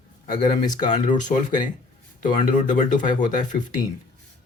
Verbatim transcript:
अगर हम इसका अंडर रूट सॉल्व करें तो under root double two five होता है फिफ्टीन,